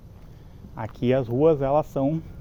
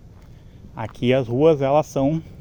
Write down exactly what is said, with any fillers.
Aqui as ruas elas são